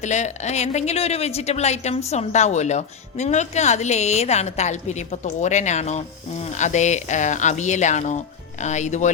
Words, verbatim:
എന്തെങ്കിലും ഒരു vegetable items ഉണ്ടാവുമല്ലോ, നിങ്ങൾക്ക് അതിലേതാണ് താല്പര്യം? ഇപ്പോൾ തോരനാണോ, അതേ അവിയലാണോ, ഇതുപോലെ